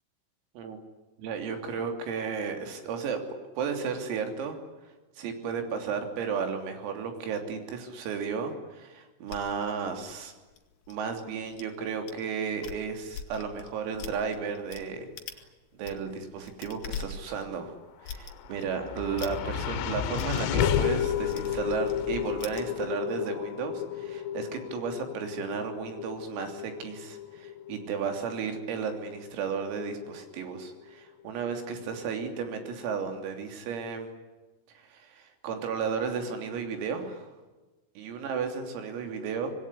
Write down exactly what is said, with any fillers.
Mm, mira, yo creo que, es- o sea, pu- puede ser cierto, sí puede pasar, pero a lo mejor lo que a ti te sucedió, más, más bien yo creo que es a lo mejor el driver de, del dispositivo que estás usando. Mira, la perso- la forma en la que puedes desinstalar y volver a instalar desde Windows es que tú vas a presionar Windows más X y te va a salir el administrador de dispositivos. Una vez que estás ahí, te metes a donde dice controladores de sonido y video, y una vez en sonido y video